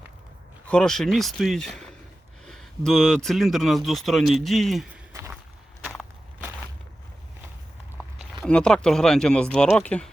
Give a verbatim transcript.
Хороший міст стоїть. Циліндр у нас двосторонньої дії. На трактор гарантія у нас два роки.